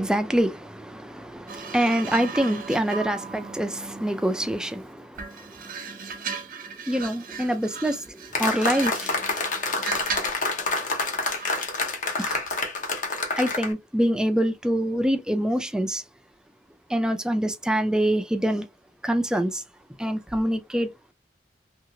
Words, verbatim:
Exactly. And I think the another aspect is negotiation. You know, in a business or life, I think being able to read emotions and also understand the hidden concerns and communicate